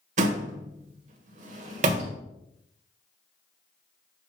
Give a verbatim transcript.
(no speech)